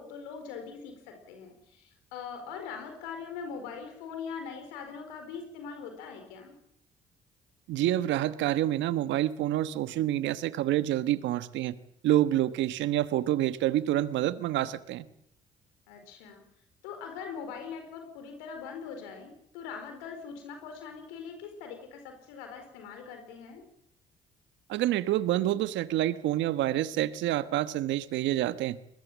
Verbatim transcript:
तो लोग जल्दी सीख सकते हैं। अ, और राहत कार्यों में मोबाइल फ़ोन या नए साधनों का भी इस्तेमाल होता है क्या? जी, अब राहत कार्यों में ना मोबाइल फ़ोन और सोशल मीडिया से खबरें जल्दी पहुंचती हैं। लोग लोकेशन या फ़ोटो भेजकर भी तुरंत मदद मंगा सकते हैं। अच्छा, तो अगर मोबाइल नेटवर्क पूरी तरह बंद हो जाए, तो राहत दल सूचना पहुँचाने के लिए किस तरीके का सबसे ज़्यादा इस्तेमाल करते हैं? अगर नेटवर्क बंद हो तो सैटेलाइट फ़ोन या वायरस सेट से आपात संदेश भेजे जाते हैं।